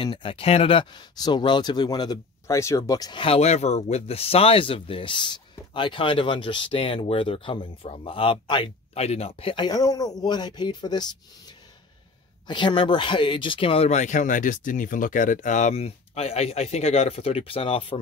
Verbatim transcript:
in uh, Canada, so relatively one of the pricier books. However, with the size of this, I kind of understand where they're coming from. Uh, I, I did not pay, I, I don't know what I paid for this. I can't remember. It just came out of my account and I just didn't even look at it. Um, I, I, I think I got it for thirty percent off from